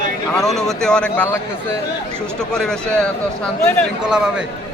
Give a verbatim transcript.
আমার অনুভূতি অনেক ভালো লাগতেছে, সুষ্ঠু পরিবেশে এত শান্তি শৃঙ্খলা ভাবে